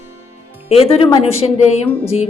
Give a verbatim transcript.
ഏതൊരു മനുഷ്യൻ്റെയും ജീവിതം